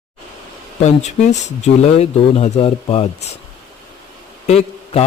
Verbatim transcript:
पंचवीस जुलै दोन हजार पाच एक